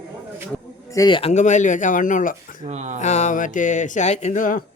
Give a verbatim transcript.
ശരി അങ്കമാലി വെച്ചാൽ വണ്ണമുള്ള ആ മറ്റേ ഷാ എന്തുവാ